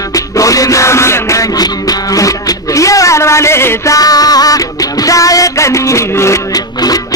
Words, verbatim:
dole na nan ya alwale sa sai kani